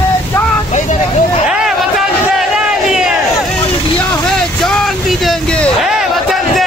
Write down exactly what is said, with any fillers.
वतन तेरे लिए दिया है, जान भी देंगे।